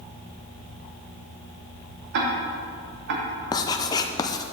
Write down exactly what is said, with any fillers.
(no speech)